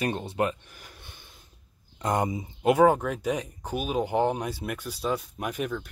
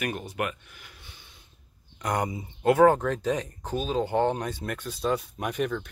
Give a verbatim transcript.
singles, but um, overall great day. Cool little haul, nice mix of stuff. My favorite